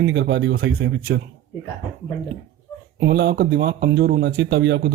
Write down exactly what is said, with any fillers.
नहीं कर पा रही हो सही से पिक्चर। एक बंडल मतलब आपका दिमाग कमजोर होना चाहिए तभी आपको